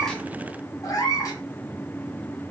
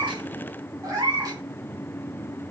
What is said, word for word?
(no speech)